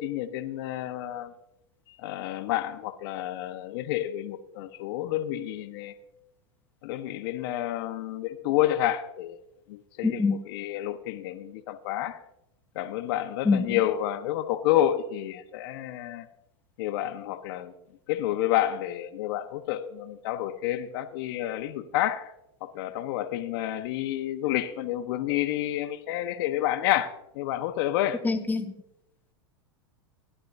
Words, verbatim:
tin ở trên uh, uh, mạng hoặc là liên hệ với một số đơn vị này, đơn vị bên uh, bên tour chẳng hạn, để xây dựng một cái lộ trình để mình đi khám phá. Cảm ơn bạn rất là nhiều, và nếu mà có cơ hội thì sẽ nhờ bạn hoặc là kết nối với bạn để nhờ bạn hỗ trợ trao đổi thêm các cái lĩnh vực khác, hoặc là trong cái quá trình mà đi du lịch mà nếu vướng gì thì mình sẽ liên hệ với bạn nhá, nhờ bạn hỗ trợ với. Okay, okay.